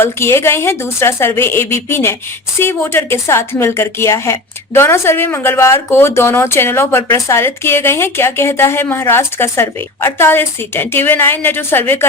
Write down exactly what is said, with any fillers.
किए गए हैं। दूसरा सर्वे एबीपी ने सी वोटर के साथ मिलकर किया है। दोनों सर्वे मंगलवार को दोनों चैनलों पर प्रसारित किए गए हैं। क्या कहता है महाराष्ट्र का सर्वे? अड़तालीस सीटें। टीवी नाइन ने जो सर्वे